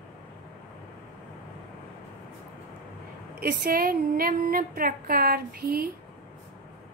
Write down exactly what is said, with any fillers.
इसे निम्न प्रकार भी